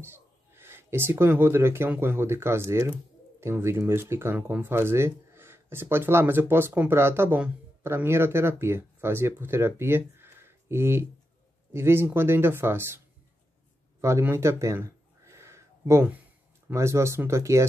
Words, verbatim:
Esse coin holder aqui é um coin holder caseiro. Tem um vídeo meu explicando como fazer. Aí você pode falar, ah, mas eu posso comprar. Tá bom. Pra mim era terapia. Fazia por terapia. E de vez em quando eu ainda faço. Vale muito a pena. Bom, mas o assunto aqui é